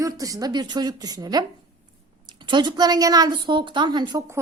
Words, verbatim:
Yurt dışında bir çocuk düşünelim. Çocukların genelde soğuktan hani çok